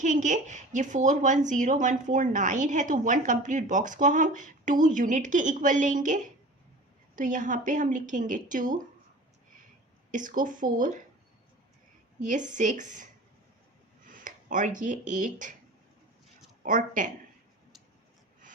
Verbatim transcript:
देखेंगे ये four one zero one four nine है, तो वन कंप्लीट बॉक्स को हम टू यूनिट के इक्वल लेंगे। तो यहाँ पे हम लिखेंगे टू, इसको फोर, ये सिक्स और ये एट और टेन।